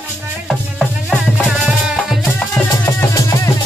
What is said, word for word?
(no speech)